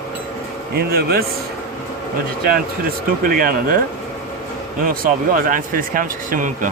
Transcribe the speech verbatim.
Endi biz bu jichani antifriz to'kilganida uni hisobiga hozir antifriz kam chiqishi mumkin.